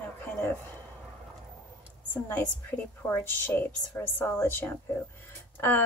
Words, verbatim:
know, kind of some nice pretty poured shapes for a solid shampoo. Um,